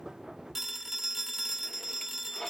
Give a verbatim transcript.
(no speech)